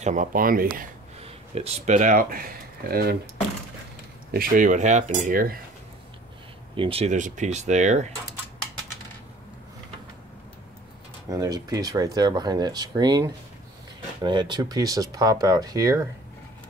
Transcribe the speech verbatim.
come up on me, it spit out. And let me show you what happened here. You can see there's a piece there, and there's a piece right there behind that screen, and I had two pieces pop out here,